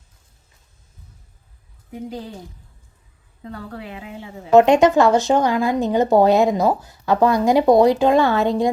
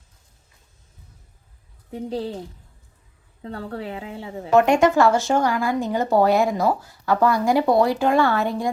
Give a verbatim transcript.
ഇതിൻ്റെ നമുക്ക് വേറെ കോട്ടയത്തെ ഫ്ലവർ ഷോ കാണാൻ നിങ്ങൾ പോയായിരുന്നോ? അപ്പോൾ അങ്ങനെ പോയിട്ടുള്ള ആരെങ്കിലും